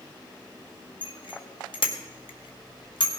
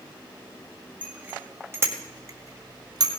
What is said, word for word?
(no speech)